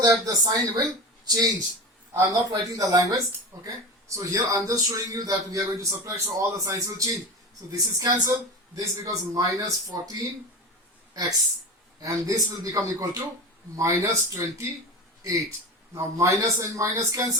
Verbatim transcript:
that the sign will change. I am not writing the language. Okay. So here I am just showing you that we are going to subtract, so all the signs will change. So this is cancelled. This becomes minus fourteen x, and this will become equal to minus twenty-eight. Now minus and minus cancel.